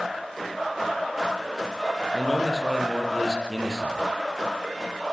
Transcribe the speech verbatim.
I notice my mortal is innocent.